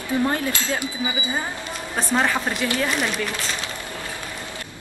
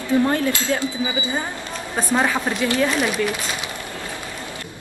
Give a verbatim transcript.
الماي الابتداء مثل ما بدها، بس ما راح افرجيها اياها للبيت.